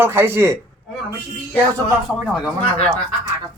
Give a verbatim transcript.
开始。哎呀，我手上稍微长一个，慢点。